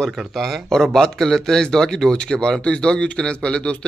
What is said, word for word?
करता है। और अब बात कर लेते हैं इस दवा की डोज के बारे में। तो इस दवा यूज करने से पहले दोस्तों